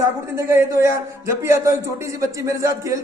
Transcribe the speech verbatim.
ठाकुर ने देखा ये तो यार जब भी आता हूँ छोटी सी बच्ची मेरे साथ खेल